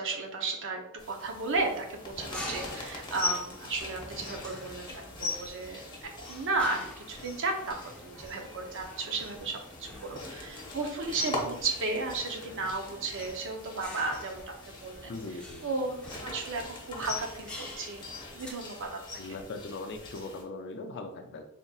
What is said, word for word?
আসলে তার সাথে আরেকটু কথা বলে তাকে বোঝানো যে আসলে আপনি যেভাবে করে বললেন তাকে বলবো যে এখন না কিছুদিন যাক তারপর তুমি যেভাবে করে যাচ্ছ সেভাবে সবকিছু করো। হোপফুলি সে বুঝবে, আর সে যদি নাও বুঝে, সেও তো বাবা যেমন আপনি বললেন। তো আসলে এখন খুব হালকা ফিল করছি। ধন্যবাদ আপনাকে। আপনার জন্য অনেক শুভকামনা রইল, ভালো থাকবেন।